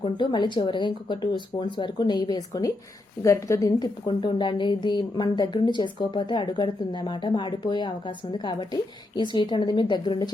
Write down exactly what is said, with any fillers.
కుంటూ మళ్ళీ చివరిగా ఇంకొక టూ స్పూన్స్ వరకు నెయ్యి వేసుకొని గరిటెతో దీన్ని తిప్పుకుంటూ ఉండండి. ఇది మన దగ్గరుండి చేసుకోకపోతే అడుగడుతుంది అన్నమాట, మాడిపోయే అవకాశం ఉంది. కాబట్టి ఈ స్వీట్ అనేది మీరు దగ్గరుండి